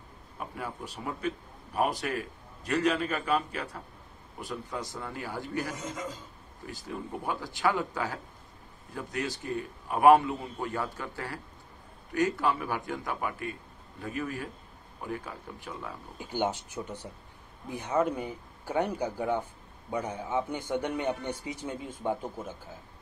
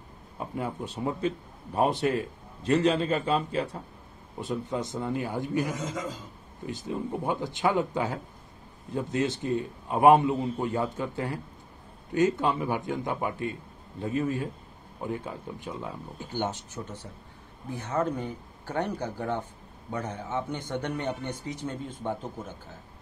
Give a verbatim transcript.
अपने आप को समर्पित भाव से जेल जाने का काम किया था। वो स्वतंत्रता सेनानी आज भी हैं, तो इसलिए उनको बहुत अच्छा लगता है जब देश के आवाम लोग उनको याद करते हैं। तो यही काम में भारतीय जनता पार्टी लगी हुई है और ये कार्यक्रम चल रहा है हम लोग। एक लास्ट छोटा सा, बिहार में क्राइम का ग्राफ बढ़ा है, आपने सदन में अपने स्पीच में भी उस बातों को रखा है।